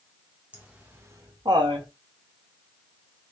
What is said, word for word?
Hi.